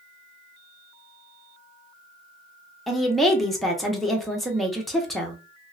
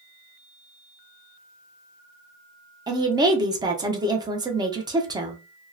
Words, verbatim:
And he had made these bets under the influence of Major Tifto.